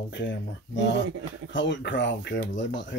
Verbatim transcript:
On camera. No, I wouldn't cry on camera. They might